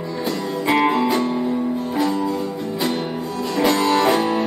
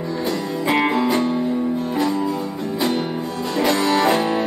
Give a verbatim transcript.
(no speech)